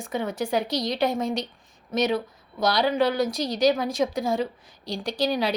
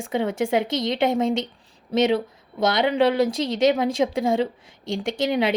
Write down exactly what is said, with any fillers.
చేసుకుని వచ్చేసరికి ఈ టైం అయింది. మీరు వారం రోజుల నుంచి ఇదే పని చెప్తున్నారు. ఇంతకీ నేను